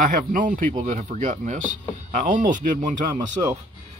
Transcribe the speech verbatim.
I have known people that have forgotten this. I almost did one time myself.